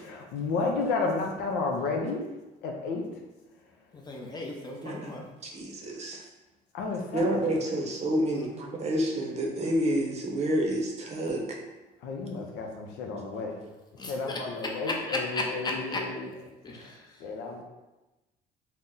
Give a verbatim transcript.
What, you got us knocked out already at eight? I think eight, so Jesus. I was asking so many questions. The thing is, where is Tuck? Oh, you must got some shit on the way. Set up on the way. Set up.